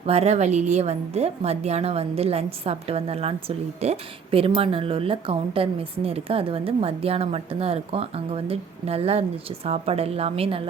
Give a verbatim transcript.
வர வழியிலேயே வந்து மத்தியானம் வந்து லஞ்ச் சாப்பிட்டு வந்துடலான்னு சொல்லிட்டு பெருமாநல்லூரில் கவுண்டர் மெஸ்ன்னு இருக்குது. அது வந்து மத்தியானம் மட்டும்தான் இருக்கும். அங்கே வந்து நல்லா இருந்துச்சு, சாப்பாடு எல்லாமே நல்லா